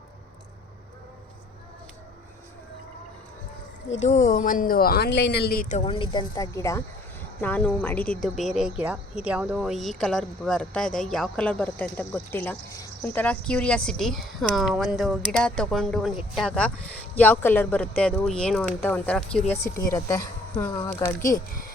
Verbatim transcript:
ಇದು ಒಂದು ಆನ್ಲೈನಲ್ಲಿ ತೊಗೊಂಡಿದ್ದಂಥ ಗಿಡ. ನಾನು ಮಾಡಿದ್ದು ಬೇರೆ ಗಿಡ. ಇದು ಯಾವುದೋ ಈ ಕಲರ್ ಬರ್ತಾ ಇದೆ, ಯಾವ ಕಲರ್ ಬರುತ್ತೆ ಅಂತ ಗೊತ್ತಿಲ್ಲ. ಒಂಥರ ಕ್ಯೂರಿಯಾಸಿಟಿ. ಒಂದು ಗಿಡ ತೊಗೊಂಡು ನೆಟ್ಟಾಗ ಯಾವ ಕಲರ್ ಬರುತ್ತೆ ಅದು ಏನು ಅಂತ ಒಂಥರ ಕ್ಯೂರಿಯಾಸಿಟಿ ಇರುತ್ತೆ. ಹಾಗಾಗಿ